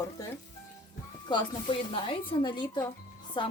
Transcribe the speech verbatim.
Класно поєднається на літо.